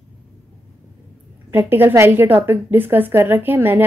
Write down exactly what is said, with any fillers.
Practical file के topic discuss कर रखे हैं मैंने।